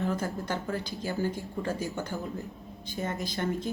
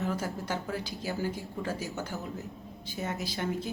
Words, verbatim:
ভালো থাকবে, তারপরে ঠিকই আপনাকে খোঁটা দিয়ে কথা বলবে সে আগের স্বামীকে